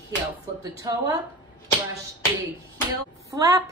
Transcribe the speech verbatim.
heel. Flip the toe up, brush, dig, heel, flap,